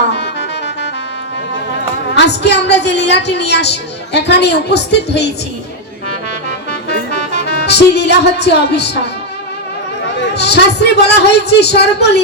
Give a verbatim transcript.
আজকে আমরা যে লীলাটি নিয়ে আস এখানে উপস্থিত হয়েছি, সেই লীলা হচ্ছে অবিশ্বাস। শাস্ত্রে বলা হয়েছে সর্বলীলা